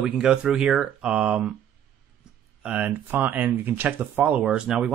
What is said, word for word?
We can go through here um, and and you can check the followers. Now we